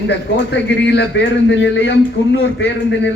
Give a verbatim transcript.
இந்த கோத்தகிரியில பேருந்து நிலையம், குன்னூர் பேருந்து நிலையம்